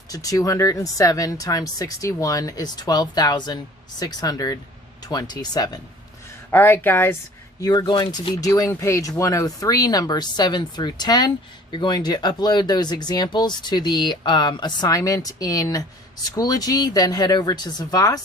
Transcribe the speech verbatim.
to two hundred seven times sixty-one is twelve thousand six hundred twenty-seven. All right, guys, you are going to be doing page one oh three, numbers seven through ten. You're going to upload those examples to the um, assignment in Schoology, then head over to Savas.